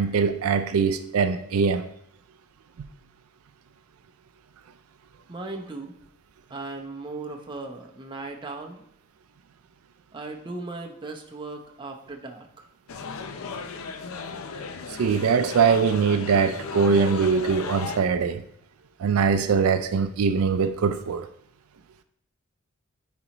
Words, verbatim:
until at least ten a m. Mine too. I'm more of a night owl. I do my best work after dark. See, that's why we need that Korean B B Q on Saturday. A nice relaxing evening with good food.